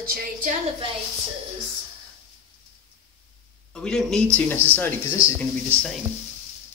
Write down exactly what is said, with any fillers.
Change elevators. We don't need to necessarily, because this is going to be the same.